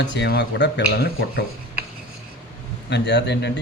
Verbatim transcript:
చీమ కూడా పిల్లల్ని కుట్టవు. మన జాత ఏంటంటే